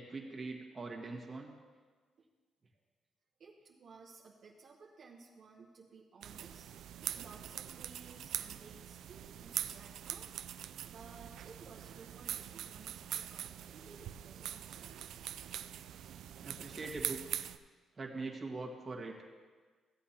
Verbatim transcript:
A quick read or a dense one? It was a bit of a tense one, to be honest. Lots of names and dates to keep track of, but it was rewarding once I got through the first chapter. Appreciate a book that makes you work for it.